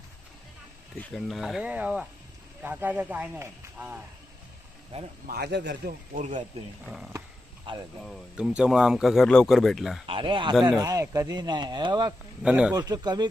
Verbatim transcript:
तिकडनं अरे बाबा काकाचं काय नाही हा माझं घरचं पोरग आहे तुम्ही तुमच्यामुळे आमका घर लवकर भेटला. अरे धन्यवाद. कधी नाही धन्यवाद. गोष्ट कमी